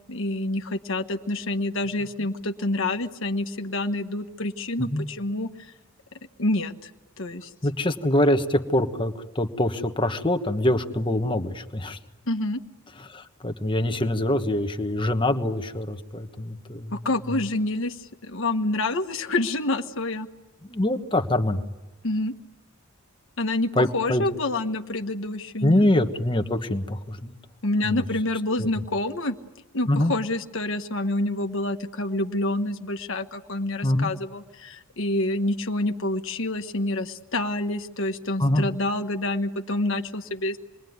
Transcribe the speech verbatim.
и не хотят отношений. Даже если им кто-то нравится, они всегда найдут причину, Мгм. почему, э, нет. То Ну, есть честно говоря, с тех пор, как то то всё прошло, там девушек-то было много еще, конечно. Мгм. Поэтому я не сильно завелся, я еще и женат был еще раз, поэтому это, А как вы м женились? Вам нравилась хоть жена своя? Ну, так, нормально. Мгм. Она не Пой похожа пойдё была на предыдущую, нет? Нет, нет, вообще не похоже, нет. У меня, Не например, был совсем. знакомый, ну, Мгм. похожая история с вами. У него была такая влюблённость большая, как он мне Мгм. рассказывал, и ничего не получилось, они расстались. То есть он Мгм. страдал годами, потом начал себе